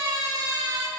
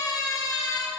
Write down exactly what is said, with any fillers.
(no speech)